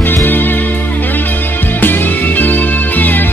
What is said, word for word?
(no speech)